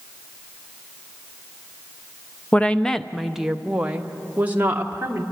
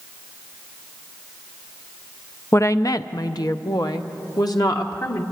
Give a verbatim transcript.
What I meant, my dear boy, was not a permanent